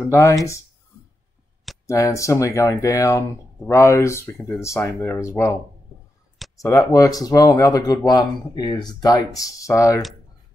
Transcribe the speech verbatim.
days. And similarly going down the rows, we can do the same there as well. So that works as well. And the other good one is dates. So